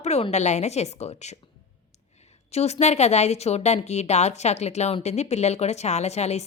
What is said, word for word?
అప్పుడు ఉండలైనా చేసుకోవచ్చు. చూస్తున్నారు కదా, ఇది చూడడానికి డార్క్ చాక్లెట్లా ఉంటుంది. పిల్లలు కూడా చాలా చాలా